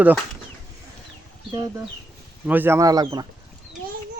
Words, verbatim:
দাও দাও দাও হইছে আমার লাগবে না